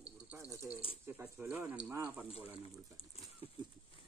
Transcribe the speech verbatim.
Berupa ada se se tajola nang ma pan pola nang berupa.